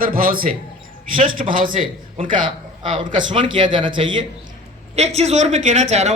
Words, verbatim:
भाव से, श्रेष्ठ भाव से उनका उनका स्मरण किया जाना चाहिए। एक चीज और मैं कहना चाह रहा हूँ।